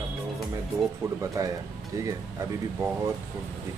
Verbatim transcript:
आप लोगों को मैं दो फुट बताया, ठीक है, अभी भी बहुत फुट दिख